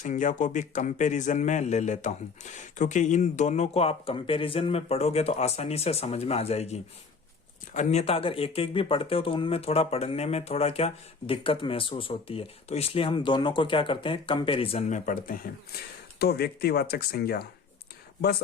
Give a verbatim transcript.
संज्ञा को भी कंपैरिजन में ले लेता हूँ, क्योंकि इन दोनों को आप कंपैरिजन में पढ़ोगे तो आसानी से समझ में आ जाएगी। अन्यथा अगर एक एक भी पढ़ते हो तो उनमें थोड़ा पढ़ने में थोड़ा क्या दिक्कत महसूस होती है, तो इसलिए हम दोनों को क्या करते हैं, कंपैरिजन में पढ़ते हैं। तो व्यक्तिवाचक संज्ञा, बस